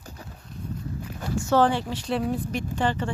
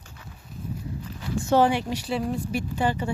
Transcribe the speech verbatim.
Soğan ekme işlemimiz bitti arkadaşlar.